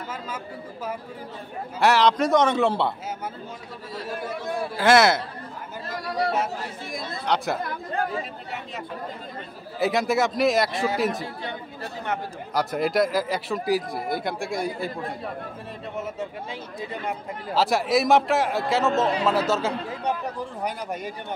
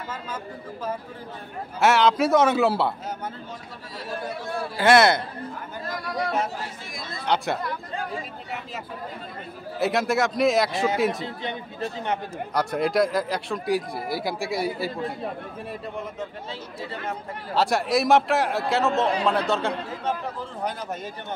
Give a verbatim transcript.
হ্যাঁ আপনি তো অনেক লম্বা। হ্যাঁ আচ্ছা, এইখান থেকে আপনি একষট্টি ইঞ্চি। আচ্ছা এটা একষট্টি ইঞ্চি এইখান থেকে এই পর্যন্ত। আচ্ছা এই মাপটা কেন মানে দরকার?